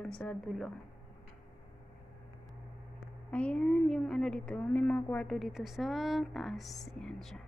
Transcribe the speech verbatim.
sa dulo. Ayan yung ano dito, may mga kwarto dito sa taas. Ayan siya.